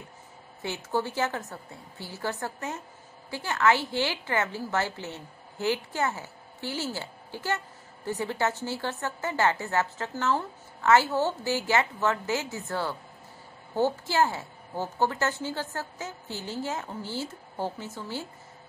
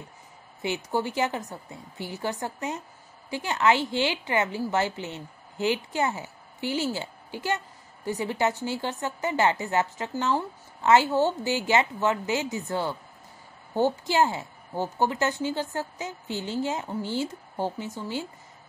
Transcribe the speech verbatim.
Faith को भी क्या कर सकते हैं, फील कर सकते हैं। ठीक है, I hate travelling by plane, hate क्या है, फीलिंग है। ठीक है, तो इसे भी टच नहीं कर सकते, that is abstract noun. I hope they get what they deserve, hope क्या है, होप को भी टच नहीं कर सकते, फीलिंग है, उम्मीद, होप मीन्स उम्मीद,